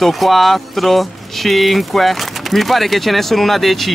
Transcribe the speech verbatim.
quattro, cinque, mi pare che ce ne sono una decina.